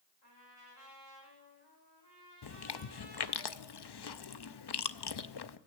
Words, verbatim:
(no speech)